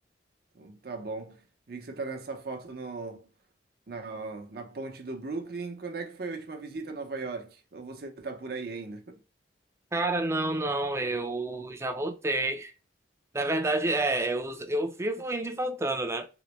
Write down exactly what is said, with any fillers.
Tá bom. Vi que você tá nessa foto no, na, na ponte do Brooklyn. Quando é que foi a última visita a Nova York? Ou você tá por aí ainda? Cara, não, não, eu já voltei. Na verdade, é, eu, eu vivo indo e voltando, né?